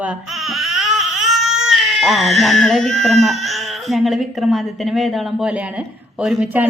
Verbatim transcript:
ആ ഞങ്ങളെ വിക്രമ ഞങ്ങള് വിക്രമാദിത്യന് വേതാളം പോലെയാണ്, ഒരുമിച്ചാണ്